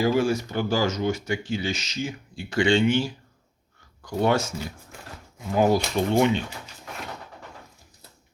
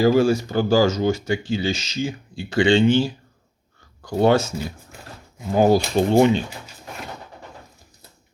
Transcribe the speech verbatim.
З'явились в продажу ось такі лящі, ікряні, класні, малосолоні.